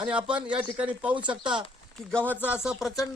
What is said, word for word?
आणि आपण या ठिकाणी पाहू शकता की गव्हाचा असं प्रचंड